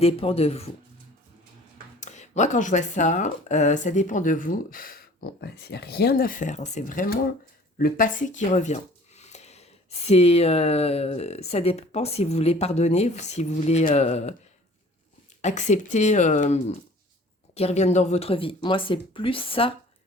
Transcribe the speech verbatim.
dépend de vous. Moi, quand je vois ça, euh, ça dépend de vous. Bon, bah, il n'y a rien à faire. Hein. C'est vraiment le passé qui revient. C'est, euh, ça dépend si vous voulez pardonner, si vous voulez euh, accepter euh, qu'il revienne dans votre vie. Moi, c'est plus ça